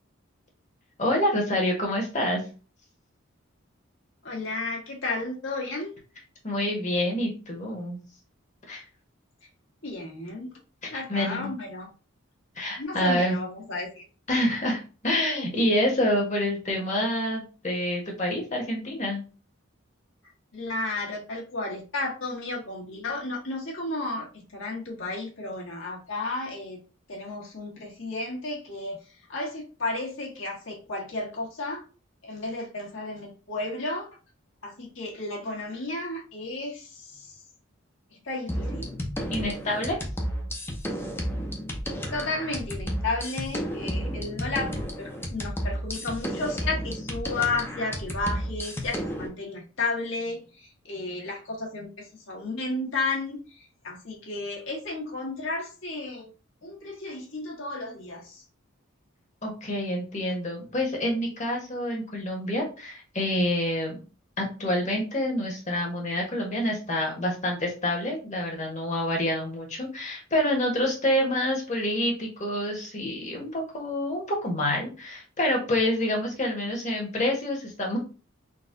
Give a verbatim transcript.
Hola Rosario, ¿cómo estás? Hola, ¿qué tal? ¿Todo bien? Muy bien, ¿y tú? Bien. Acá, Me- bueno, más o ah, menos, vamos a decir. y eso, por el tema de tu país, Argentina. Claro, tal cual. Está todo medio complicado. No, no sé cómo estará en tu país, pero bueno, acá eh, tenemos un presidente que a veces parece que hace cualquier cosa en vez de pensar en el pueblo. Así que la economía es... está difícil. ¿Inestable? Totalmente inestable, eh, el dólar per- nos perjudica mucho, sea que suba, sea que baje, sea que se mantenga estable, eh, las cosas en pesos aumentan, así que es encontrarse un precio distinto todos los días. Ok, entiendo. Pues en mi caso, en Colombia, eh, actualmente nuestra moneda colombiana está bastante estable, la verdad no ha variado mucho, pero en otros temas políticos sí un poco, un poco mal, pero pues digamos que al menos en precios estamos